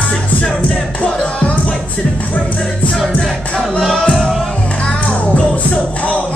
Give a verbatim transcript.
Churn that butter, white to the grave, let it turn that color. Ow. Go so hard.